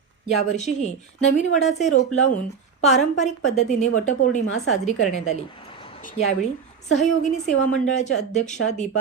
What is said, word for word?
यावर्षीही नवीन वडाचे रोप लावून पारंपरिक पद्धतीने वटपौर्णिमा साजरी करण्यात आली। यावेळी सहयोगिनी सेवा मंडळाच्या अध्यक्षा दीपा